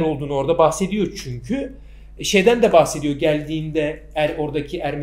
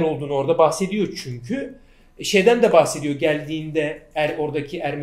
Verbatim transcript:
olduğunu orada bahsediyor çünkü. Şeyden de bahsediyor geldiğinde er, oradaki Ermeni